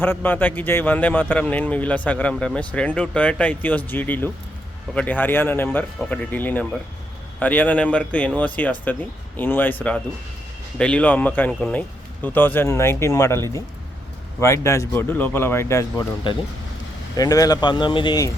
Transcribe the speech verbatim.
భారత్ మాతాకి జై, వందే మాతరం. నేను మీ విలాసాగరం రమేష్. రెండు టొయోటా ఇథియోస్ జీడీలు, ఒకటి హర్యానా నెంబర్, ఒకటి ఢిల్లీ నెంబర్. హర్యానా నెంబర్కు ఎన్ఓసి వస్తుంది, ఇన్వాయిస్ రాదు. ఢిల్లీలో అమ్మకానికి ఉన్నాయి. టూ థౌజండ్ నైన్టీన్ మోడల్ ఇది. వైట్ డాష్ బోర్డు, లోపల వైట్ డాష్ బోర్డు ఉంటుంది. రెండు వేల పంతొమ్మిది